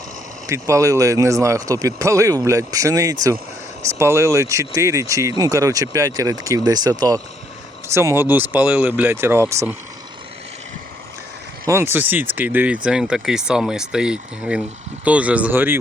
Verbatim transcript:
Підпалили, не знаю хто підпалив, блядь, пшеницю. Спалили чотири чи, ну, коротше, п'ять рядків десь отак. В цьому году спалили, блядь, рапсом. Вон сусідський, дивіться, він такий самий стоїть. Він теж згорів.